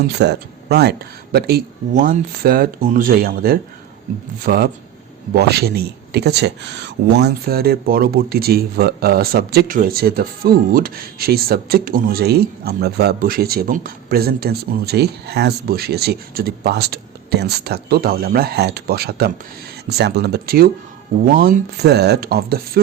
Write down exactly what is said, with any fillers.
One third, right, but এই one third অনুযায়ী আমাদের ভার্ব বসেনি, ঠিক আছে। ওয়ান থার্ডের পরবর্তী যে সাবজেক্ট রয়েছে দ্য ফুড, সেই সাবজেক্ট অনুযায়ী আমরা ভার্ব বসিয়েছি এবং প্রেজেন্ট টেন্স অনুযায়ী হ্যাজ বসিয়েছি। যদি পাস্ট টেন্স থাকতো তাহলে আমরা had বসাতাম। Example number two, one third of the food